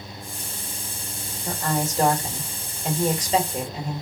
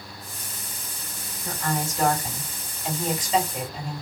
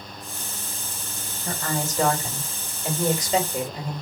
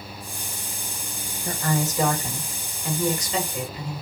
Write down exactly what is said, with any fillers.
Her eyes darkened, and he expected an